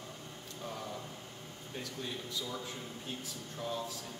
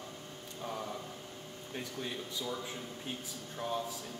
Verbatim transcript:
uh, basically absorption peaks and troughs in